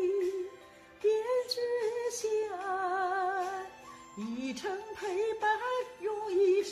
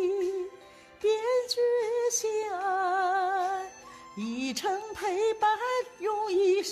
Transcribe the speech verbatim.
编织下一程陪伴，用一生。